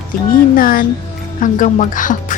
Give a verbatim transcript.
tinginan, hanggang maghapon.